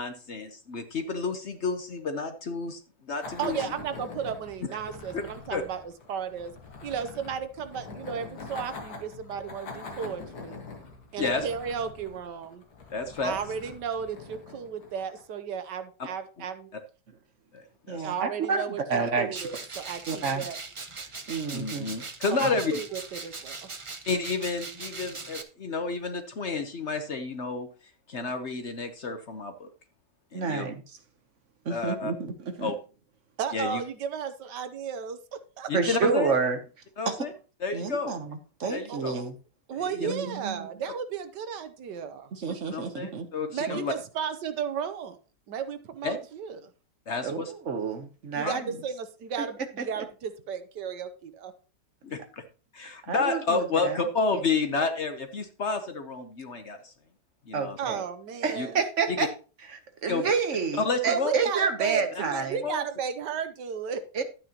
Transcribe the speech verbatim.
nonsense. We'll keep it loosey goosey, but not too, not too. Oh goosey. Yeah, I'm not gonna put up with any nonsense. But I'm talking about as far as you know, somebody come up. You know, every so often you get somebody want to do poetry in yes. a karaoke room. That's fast. I already know that you're cool with that. So yeah, I, I, I, I, I already know what you're doing. So I keep that. Mm-hmm. Cause not every. With it as well. And even, even, you know, even the twin, she might say, you know, can I read an excerpt from my book? And nice. You know, uh, oh, Uh-oh, yeah, you, you giving her some ideas. For sure. You know what I'm saying? There you yeah, go. Thank there you. you go. Well, yeah, that would be a good idea. You know what I'm saying? So maybe you like, can sponsor the room. Maybe we promote hey, you. That's Ooh, what's cool. Nice. You got to sing. A, you got to. You got to participate in karaoke, though. Not oh, well, that. Come on, V. Not every, if you sponsor the room, you ain't got to sing. You know, okay. Oh man, you, you can, you know, V. Unless you want, it's your bad time. We gotta make her do it. it